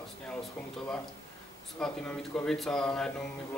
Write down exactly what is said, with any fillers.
vlastně Aleš Chomutová s Fatimem Vítkovic a najednou mi volal